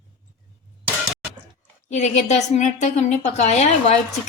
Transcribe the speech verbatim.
ये देखिए दस मिनट तक हमने पकाया है। White chicken